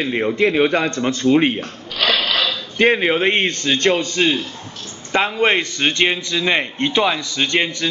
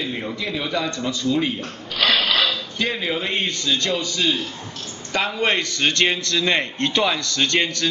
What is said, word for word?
电流，电流当然怎么处理啊？电流的意思就是单位时间之内，一段时间之内。